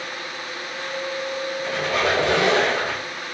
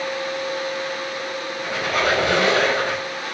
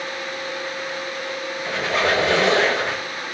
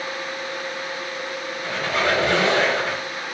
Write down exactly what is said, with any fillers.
(no speech)